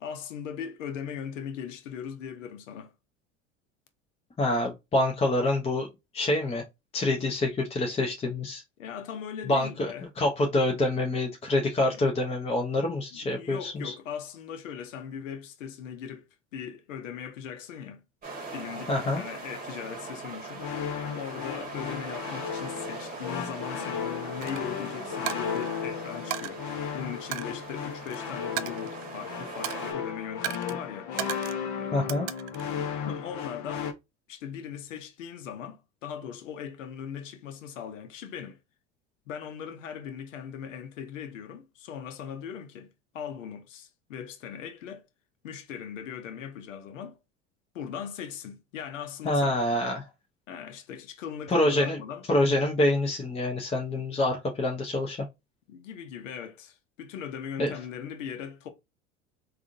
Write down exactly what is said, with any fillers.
aslında bir ödeme yöntemi geliştiriyoruz diyebilirim sana. Ha, bankaların bu şey mi? üç D Security ile seçtiğimiz Ya tam öyle değil banka de. kapıda ödeme mi, kredi kartı ödeme mi onları mı şey Yok yok, yapıyorsunuz? aslında şöyle, sen bir web sitesine girip bir ödeme yapacaksın ya. Bilindik bir Aha. tane e-ticaret sitesini düşün. Orada ödeme yapmak için seçtiğin zaman sen neyle ödeyeceksin diye bir ekran çıkıyor. Bunun içinde işte üç beş tane bunun farklı farklı ödeme yöntemleri var ya. Aha. Onlardan işte birini seçtiğin zaman, daha doğrusu o ekranın önüne çıkmasını sağlayan kişi benim. Ben onların her birini kendime entegre ediyorum. Sonra sana diyorum ki al bunu web sitene ekle. Müşterin de bir ödeme yapacağı zaman buradan seçsin. Yani aslında sen Ha. he, işte hiç kılını Projenin kıpırdatmadan projenin beynisin yani sen dümdüz arka planda çalışan. gibi gibi, evet. Bütün ödeme E, yöntemlerini bir yere top